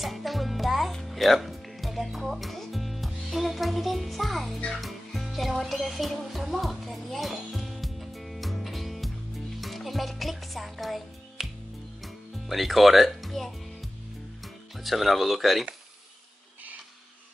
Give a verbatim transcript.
Check the window. Yep. And I caught it. And I bring it inside. Then I wanted to go feed it with a moth and he ate it. It made a click sound going. When he caught it? Yeah. Let's have another look at him.